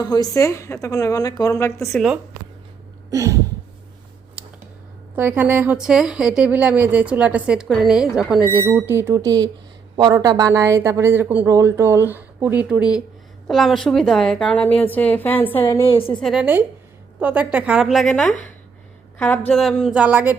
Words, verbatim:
হয়েছে, তখন অনেক গরম লাগতেছিল। তো এখানে হচ্ছে এই টেবিলে আমি যে চুলাটা সেট করে নিই, যখন এই যে রুটি টুটি পরোটা বানাই, তারপরে যেরকম রোল টোল পুরি টুরি, তাহলে আমার সুবিধা হয়। কারণ আমি হচ্ছে ফ্যান ছেড়ে নেই, এসি ছেড়ে নেই, তো অত একটা খারাপ লাগে না। খারাপ যা যা লাগে